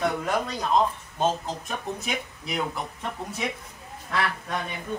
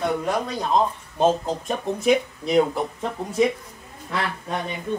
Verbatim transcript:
từ lớn đến nhỏ, một cục xếp cũng ship, nhiều cục xếp cũng ship ha, nên em cứ